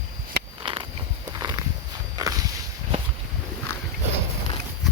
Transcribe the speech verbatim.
(no speech)